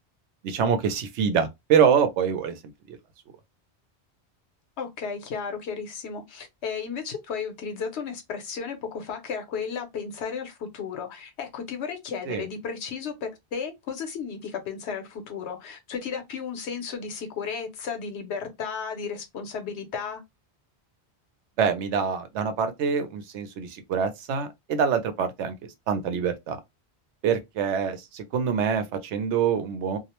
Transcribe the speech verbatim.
Diciamo che si fida, però poi vuole sempre dir la sua. Okay, chiaro, chiarissimo. E invece tu hai utilizzato un'espressione poco fa che era quella pensare al futuro. Ecco, ti vorrei chiedere Sì. di preciso per te cosa significa pensare al futuro? Cioè ti dà più un senso di sicurezza, di libertà, di responsabilità? Beh, mi dà da una parte un senso di sicurezza e dall'altra parte anche s tanta libertà, perché secondo me facendo un buo